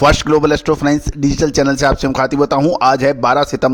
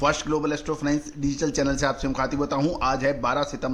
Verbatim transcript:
First global astro finance digital channel से आपसे मुखातिब होता हूं। आज है बारह सितंबर